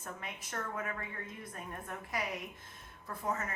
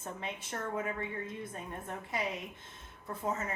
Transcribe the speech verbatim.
So make sure whatever you're using is okay for four hundred